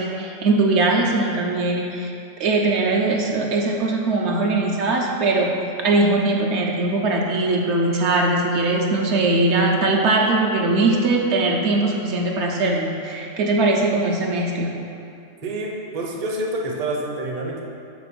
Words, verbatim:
en tu viaje, sino también eh, tener eso- esas cosas como más organizadas, pero al mismo tiempo tener tiempo para ti, de improvisar, de si quieres, no sé, ir a tal parte porque lo viste, tener tiempo suficiente para hacerlo. ¿Qué te parece como esa mezcla? Sí, pues yo siento que está bastante dinámico.